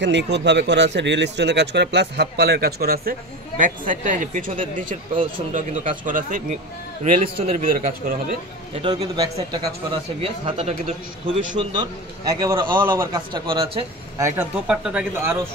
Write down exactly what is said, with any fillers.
নিখুঁত ভাবে করা আছে, রিয়েল স্টোনের কাজ করা প্লাস হাফ পালের কাজ করা আছে। ব্যাক সাইডটা এই যে পিছনের নিচের পোরশনটাও কিন্তু কাজ করা আছে, রিয়েল স্টোনের ভিতরে কাজ করা হবে। এটাও কিন্তু ব্যাক সাইডটা কাজ করা আছে বিয়াস, হাতাটা কিন্তু খুবই সুন্দর, একেবারে অল ওভার কাজটা করা আছে। আর এটা দোপাট্টাটা কিন্তু আরো